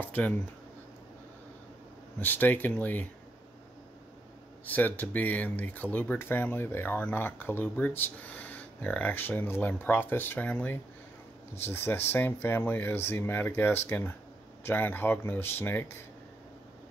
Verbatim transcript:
often mistakenly said to be in the colubrid family. They are not colubrids. They're actually in the Lamprophis family. This is the same family as the Madagascan giant hognose snake.